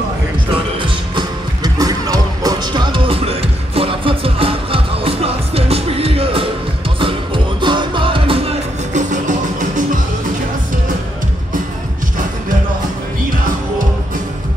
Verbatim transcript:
Mit grünen Augen und starrem Blick vor der Pfütze am Rathaus platzt den Spiegel. Aus dem Mond einmal weg, durch den Raum und Kessel. Stadt in der noch nie nach oben.